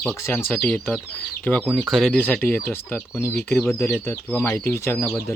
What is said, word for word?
पक्ष्यांसाठी येतात किंवा कोणी खरेदीसाठी येत असतात, कोणी विक्रीबद्दल येतात किंवा माहिती विचारण्याबद्दल